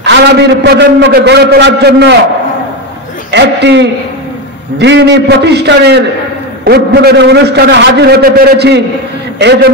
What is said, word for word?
আগামীর প্রজন্মকে গড়ে তোলার জন্য একটি দ্বীনি প্রতিষ্ঠানের উদ্বোধনী অনুষ্ঠানে হাজির হতে পেরেছি।